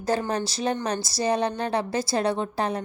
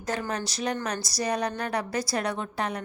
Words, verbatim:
ఇద్దరు మనుషులను మంచి చేయాలన్నా డబ్బే, చెడగొట్టాలన్నా